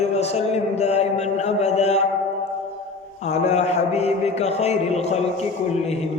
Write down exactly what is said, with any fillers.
وسلم دائما أبدا على حبيبك خير الخلق كلهم